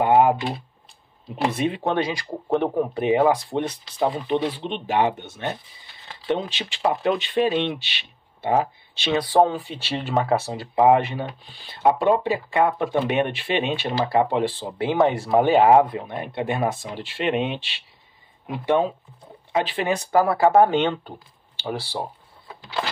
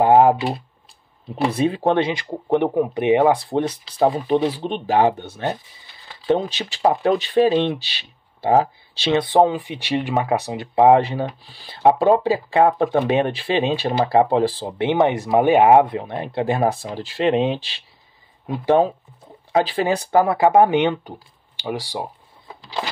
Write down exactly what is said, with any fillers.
estampado. Inclusive, quando, a gente, quando eu comprei ela, as folhas estavam todas grudadas, né? Então, é um tipo de papel diferente, tá? Tinha só um fitilho de marcação de página. A própria capa também era diferente. Era uma capa, olha só, bem mais maleável, né? A encadernação era diferente. Então, a diferença está no acabamento. Olha só.